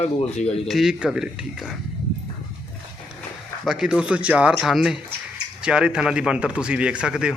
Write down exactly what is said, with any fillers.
ਗੋਲ ਸੀਗਾ ਜੀ। ਠੀਕ ਆ ਵੀਰੇ, ਠੀਕ ਆ। ਬਾਕੀ ਦੋਸਤੋ ਚਾਰ ਥਣ ਨੇ, ਚਾਰੇ ਥਣਾਂ ਦੀ ਬਣਤਰ ਤੁਸੀਂ ਵੇਖ ਸਕਦੇ ਹੋ।